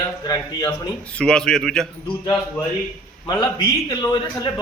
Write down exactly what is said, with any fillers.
Guarantee ਆਪਣੀ। ਸੂਆ ਸੂਆ ਦੂਜਾ ਦੂਜਾ ਸੂਆ ਜੀ, ਮੰਨ ਲਾ ਵੀਹ ਕਿਲੋ ਇਹਦੇ ਥੱਲੇ